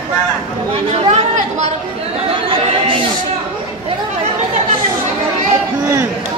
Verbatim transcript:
तुम्हारा